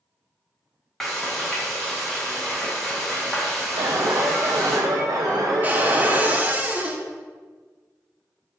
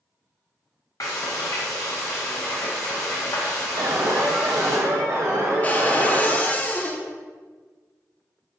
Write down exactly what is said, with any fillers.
(no speech)